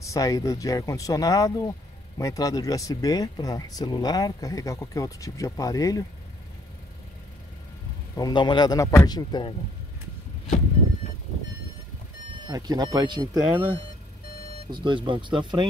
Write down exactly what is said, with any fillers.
saída de ar-condicionado, uma entrada de U S B para celular, carregar qualquer outro tipo de aparelho. Vamos dar uma olhada na parte interna. Aqui na parte interna, os dois bancos da frente.